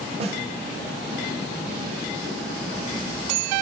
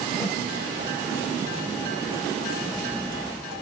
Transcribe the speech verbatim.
(no speech)